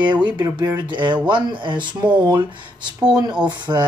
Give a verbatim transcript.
Uh, we prepared uh, one uh, small spoon of uh,